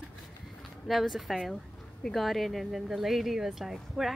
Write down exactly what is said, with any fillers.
That was a fail. We got in and then the lady was like, we're